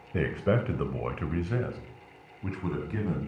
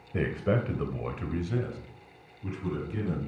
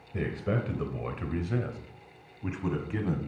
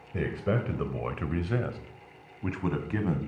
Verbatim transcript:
They expected the boy to resist, which would have given